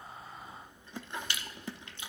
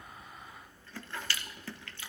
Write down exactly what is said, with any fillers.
(no speech)